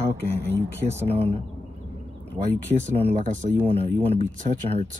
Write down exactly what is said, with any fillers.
talking and you kissing on her. While you kissing on her, like I said, you wanna you wanna be touching her too.